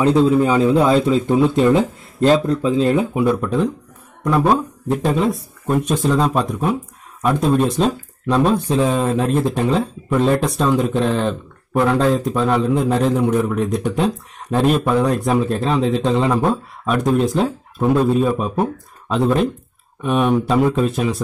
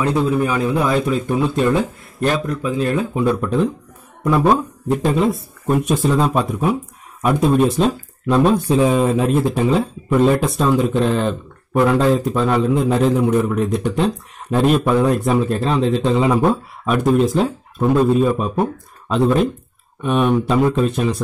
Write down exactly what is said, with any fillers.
மனித உரிமை ஆணையம் வந்து ஆயிரத்தி தொள்ளாயிரத்தி தொண்ணூற்றி ஏழில் ஏப்ரல் பதினேழில் கொண்டு வரப்பட்டது. இப்போ நம்ம திட்டங்களை கொஞ்சம் சில தான் பார்த்துருக்கோம். அடுத்த வீடியோஸில் நம்ம சில நிறைய திட்டங்களை இப்போ லேட்டஸ்ட்டாக வந்திருக்கிற இப்போ ரெண்டாயிரத்தி பதினாலுலேருந்து நரேந்திர மோடி அவர்களுடைய திட்டத்தை நிறைய இப்போ தான் எக்ஸாம்பிள் கேட்குறேன். அந்த திட்டங்களை நம்ம அடுத்த வீடியோஸில் ரொம்ப விரிவாக பார்ப்போம். அதுவரை தமிழ் கவி சேனல்